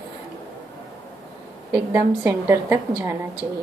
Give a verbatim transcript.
एकदम सेंटर तक जाना चाहिए।